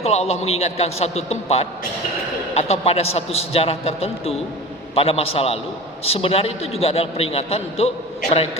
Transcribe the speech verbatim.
Kalau Allah mengingatkan satu tempat atau pada satu sejarah tertentu pada masa lalu, sebenarnya itu juga adalah peringatan untuk mereka